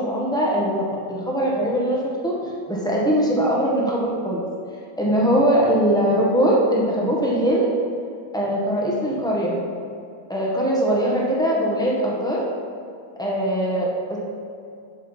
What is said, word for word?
العمدة ال- الخبر الغريب اللي انا شفته، بس اكيد مش هيبقى اغرب من خبرك خالص، ان هو الروبوت انتخبوه في الهند آه، كرئيس للقرية، آه، قرية صغيرة كده بولاية قطار. آه،